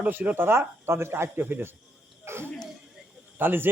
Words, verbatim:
ছিল তারা তাদেরকে আটকে ফেলেছে। তাহলে যে